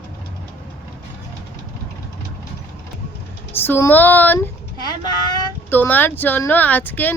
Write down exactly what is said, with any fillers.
সুমন, হ্যাঁ মা, তোমার জন্য আজকে